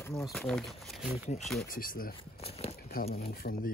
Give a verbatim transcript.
nice bag, and you can actually access the compartment in from there.